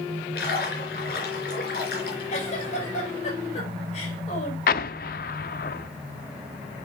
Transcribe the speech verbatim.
Oh.